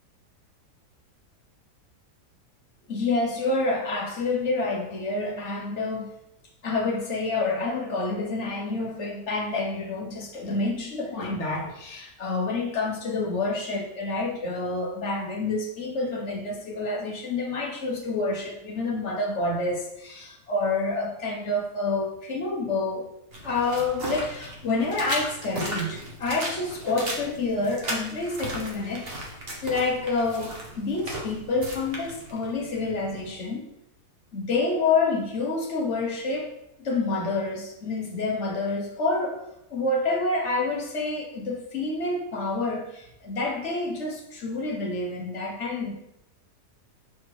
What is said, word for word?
Yes, you are absolutely right there. And um, I would say, or I would call it as an irony of it, back then, you know, just to mention the point that uh, when it comes to the worship, right, uh, back then, these people from the Indus civilization, they might used to worship, you know, the mother goddess or a kind of, uh, you know, uh, uh, like whenever I studied, I just got to hear every second minute like uh, these people from this early civilization, they were used to worship the mothers, means their mothers, or whatever I would say, the female power that they just truly believe in that. And